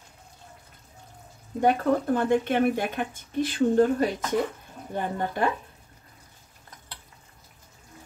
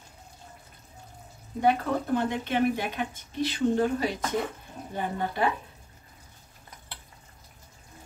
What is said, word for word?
দেখো তোমাদেরকে আমি দেখাচ্ছি কি সুন্দর হয়েছে রান্নাটা।